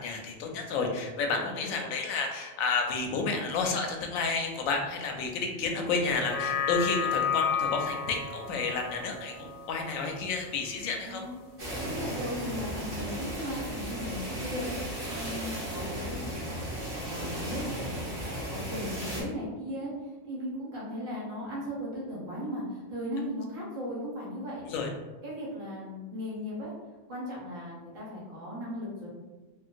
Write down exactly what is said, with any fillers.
nhà thì tốt nhất rồi. Vậy bạn có nghĩ rằng đấy là, à, vì bố mẹ là lo sợ cho tương lai của bạn, hay là vì cái định kiến ở quê nhà là đôi khi cũng phải con cũng phải có thành tích, cũng phải làm nhà nước này, cũng oai này oai kia vì sĩ diện hay không? Kia ấy, thì mình cũng cảm thấy là nó ăn sâu vào tư tưởng quá. Nhưng mà đời nay thì nó khác rồi, không phải như vậy. Đúng rồi. Cái việc là nghề nghiệp ấy, quan trọng là người ta phải có năng lực rồi